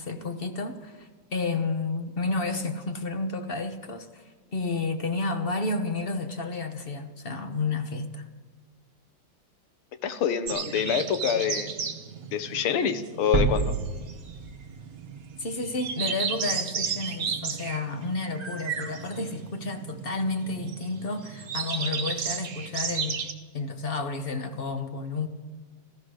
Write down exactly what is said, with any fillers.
hace poquito, eh, mi novio se compró un tocadiscos y tenía varios vinilos de Charly García, o sea, una fiesta. ¿Me estás jodiendo? ¿De la época de, de Sui Generis? ¿O de cuándo? Sí, sí, sí, de la época de Sui Generis, o sea, una locura, porque aparte se escucha totalmente distinto a como lo puedes llegar a escuchar en, en los auris, en la compu, en un